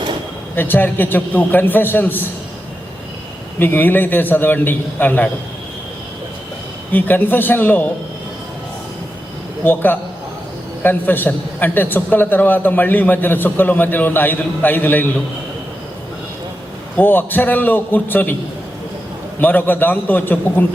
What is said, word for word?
HRK చెప్తూ confessions మీకు వీలైతే చదవండి అన్నాడు. ఈ కన్ఫెషన్లో ఒక కన్ఫెషన్ అంటే చుక్కల తర్వాత మళ్ళీ మధ్యలో చుక్కల మధ్యలో ఉన్న ఐదు ఐదు లైన్లు. ఓ అక్షరంలో కూర్చొని మరొక దాంతో చెప్పుకుంటూ